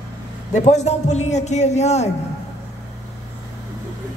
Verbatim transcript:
Depois dá um pulinho aqui, Eliane.